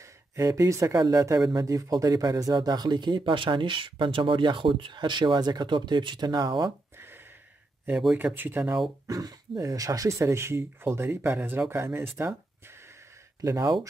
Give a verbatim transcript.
پێویستەکە لە تایبەتمەندی فۆڵدەری پارێزراوە داخڵیکەی پاشانیش پەنجەمە یاخود هەر شێوازێکە تۆ بتێ بچیتە ناوە بۆی کە بچیتە ناو شاشەی سەرەکی فۆڵدەری پارێزراو کە ئەمە ئێستا لە ناو